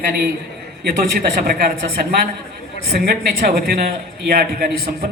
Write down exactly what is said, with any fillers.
ठिकाणी यथोचित अशा प्रकारचा सन्मान संघटनेच्या वतीनं या ठिकाणी संपन्न